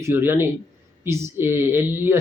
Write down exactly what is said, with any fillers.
Yani biz elli